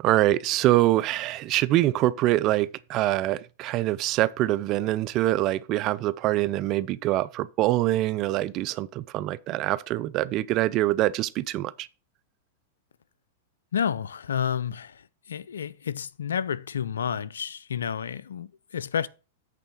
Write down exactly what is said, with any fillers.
All right. So should we incorporate like uh kind of separate event into it? Like we have the party and then maybe go out for bowling or like do something fun like that after? Would that be a good idea or would that just be too much? No, um, it, it, it's never too much, you know, it, especially.